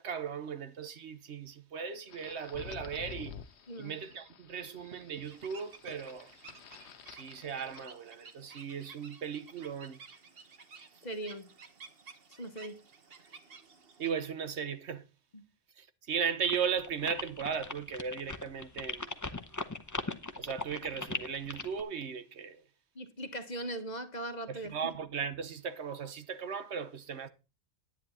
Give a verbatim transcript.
cabrón, güey, neta, si, si, si puedes, si vela, vuélvela a ver y, mm. y métete a un resumen de YouTube, pero sí se arma, güey, la neta, sí es un peliculón. Serio, es una serie. Digo, es una serie, pero... Sí, la neta, yo la primera temporada la tuve que ver directamente en... O sea, tuve que resumirla en YouTube y de que... Y explicaciones, ¿no? A cada rato. No, porque la neta sí está cabrón, o sea, sí está cabrón, pero pues te me hace